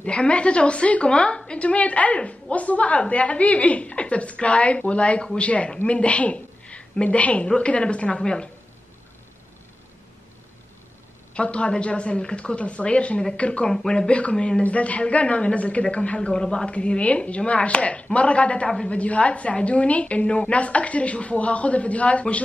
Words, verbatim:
دحين ما يحتاج اوصيكم ها، انتم مية الف وصوا بعض يا حبيبي. سبسكرايب ولايك وشير من دحين من دحين. روح كذا انا بستناكم، يلا حطوا هذا الجرس الكتكوت الصغير عشان يذكركم وينبهكم اني نزلت حلقه. ناوي انزل كذا كم حلقه ورا بعض كثيرين يا جماعه. شير، مره قاعده اتعب في الفيديوهات، ساعدوني انه ناس اكثر يشوفوها. خذوا الفيديوهات ونشوف